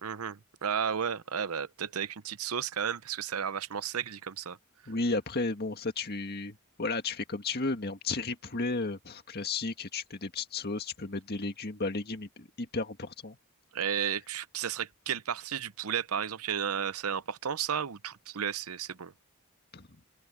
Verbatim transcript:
Mhm. Ah ouais, ouais, bah, peut-être avec une petite sauce quand même, parce que ça a l'air vachement sec dit comme ça. Oui, après, bon, ça, tu, voilà, tu fais comme tu veux, mais en petit riz poulet euh, pff, classique, et tu mets des petites sauces, tu peux mettre des légumes, bah, légumes hyp- hyper important. Et tu- ça serait quelle partie du poulet, par exemple, qui a une, c'est important ça, ou tout le poulet c'est c'est bon?